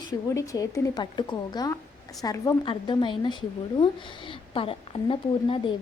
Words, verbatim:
శివుడి చేతిని పట్టుకోగా సర్వం అర్థమైన శివుడు పర అన్నపూర్ణాదేవి